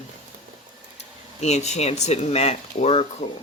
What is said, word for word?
the Enchanted Mat Oracle.